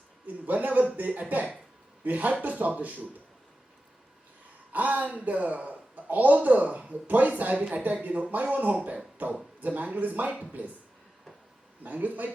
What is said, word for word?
in whenever they attack, we have to stop the shoot. And uh, all the twice I have been attacked, you know, my own hometown. The Mangalore is my place. Mangalore is my